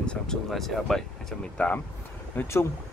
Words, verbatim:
Samsung Galaxy A bảy hai trăm mười tám. Nói chung